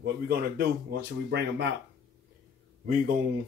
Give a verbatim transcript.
what we're gonna do once we bring them out, we're gonna